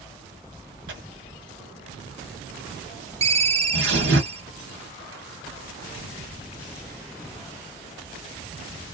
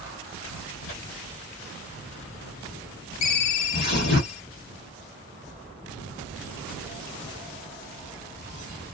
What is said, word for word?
(no speech)